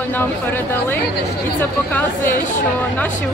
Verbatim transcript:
Нам передали, і це показує, що наші